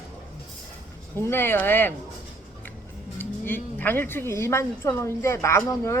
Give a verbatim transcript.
국내 여행 이, 당일치기 이만 육천 원인데 만 원을